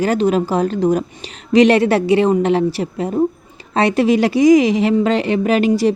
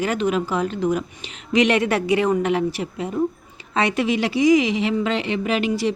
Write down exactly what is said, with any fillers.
దగ్గర, దూరం కావాలంటే దూరం. వీళ్ళైతే దగ్గరే ఉండాలని చెప్పారు. అయితే వీళ్ళకి ఎంబ్రాయి ఎంబ్రాయిడింగ్ చే